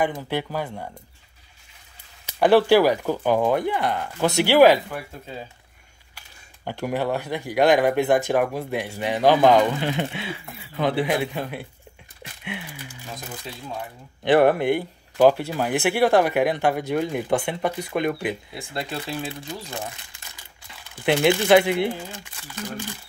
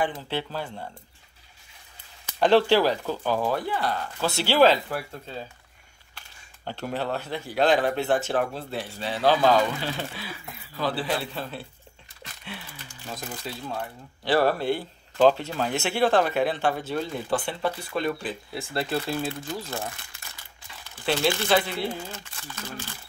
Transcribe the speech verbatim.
Eu não perco mais nada. Cadê o teu, Hélio? Olha! Conseguiu, Hélio? Qual é que tu quer? Aqui o meu relógio daqui. Galera, vai precisar tirar alguns dentes, né? Normal. O do Hélio também. Nossa, eu gostei demais, né? Eu amei. Top demais. Esse aqui que eu tava querendo, tava de olho nele. Tô sendo pra tu escolher o preto. Esse daqui eu tenho medo de usar. Tu tem medo de usar esse aqui? É.